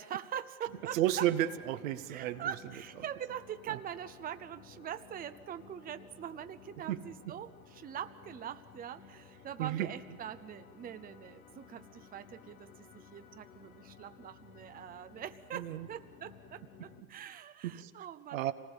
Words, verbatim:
So schlimm wird's auch nicht sein. So schlimm wird's Ich auch habe nicht gedacht, sein. ich kann meiner schwangeren Schwester jetzt Konkurrenz machen. Meine Kinder haben sich so schlapp gelacht, ja. Da war mir echt klar, ne, ne, ne, ne, so kann's nicht weitergehen, dass die sich jeden Tag über mich schlapp lachen. Ne, äh, ne. Mhm. Oh Mann. Ah.